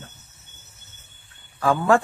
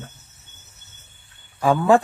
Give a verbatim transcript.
අම්මා